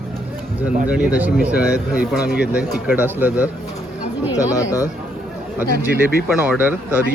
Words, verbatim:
झणझणीत अशी मिसळ आहेत. ही पण आम्ही घेतली तिखट असलं तर. चला आता अजून जिलेबी पण ऑर्डर. तरी